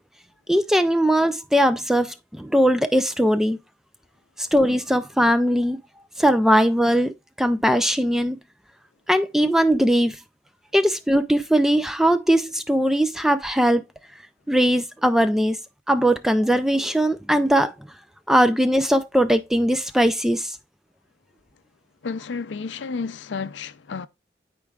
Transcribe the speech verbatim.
Each animals they observed told a story. Stories of family, survival, compassion, and even grief. It is beautifully how these stories have helped raise awareness about conservation and the arguments of protecting this species. Conservation is such a